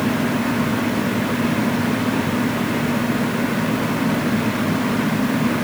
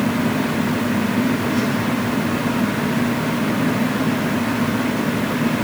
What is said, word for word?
(no speech)